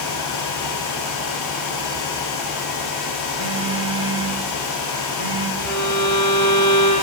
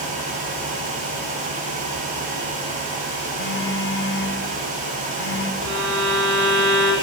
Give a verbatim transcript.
(no speech)